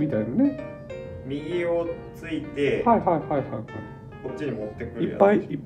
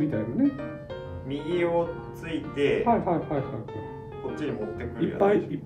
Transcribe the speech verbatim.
みたいなね。右をついて、はいはいはいはい、こっちに持ってくるやつ。いっぱいいっ